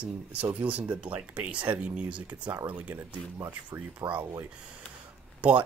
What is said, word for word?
And so if you listen to like bass heavy music, it's not really going to do much for you probably. But